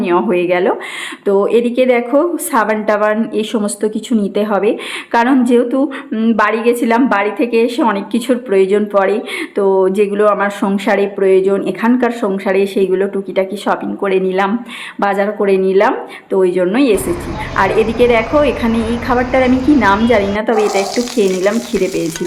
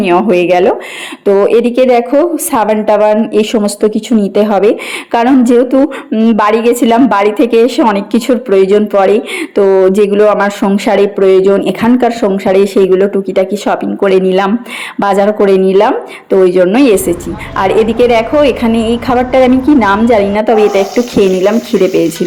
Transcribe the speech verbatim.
নেওয়া হয়ে গেল। তো এদিকে দেখো সাবান টাবান এই সমস্ত কিছু নিতে হবে, কারণ যেহেতু বাড়ি গেছিলাম, বাড়ি থেকে এসে অনেক কিছুর প্রয়োজন পড়ে। তো যেগুলো আমার সংসারে প্রয়োজন এখানকার সংসারে সেইগুলো টুকিটাকি শপিং করে নিলাম, বাজার করে নিলাম। তো ওই জন্যই এসেছি। আর এদিকে দেখো এখানে এই খাবারটার আমি কি নাম জানি না, তবে এটা একটু খেয়ে নিলাম, খিদে পেয়েছিল।